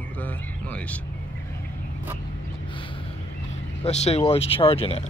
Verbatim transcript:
Over there. Nice. Let's see why he's charging it.